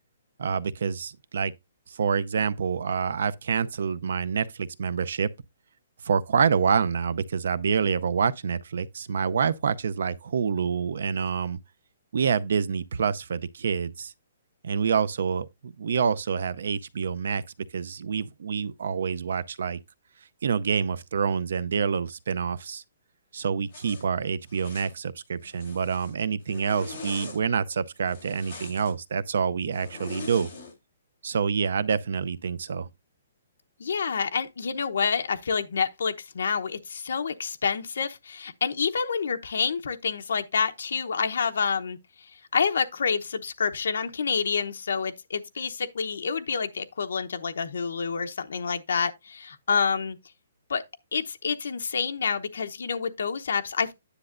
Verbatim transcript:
uh, because, like, for example, uh, I've canceled my Netflix membership for quite a while now because I barely ever watch Netflix. My wife watches like Hulu, and um, we have Disney Plus for the kids, and we also we also have H B O Max because we've we always watch, like, you know, Game of Thrones and their little spin-offs. So we keep our H B O Max subscription, but um, anything else, we we're not subscribed to anything else. That's all we actually do. So yeah, I definitely think so. Yeah, and you know what? I feel like Netflix now, it's so expensive. And even when you're paying for things like that too, I have um I have a Crave subscription. I'm Canadian, so it's it's basically it would be like the equivalent of like a Hulu or something like that. Um but it's it's insane now because you know with those apps, I've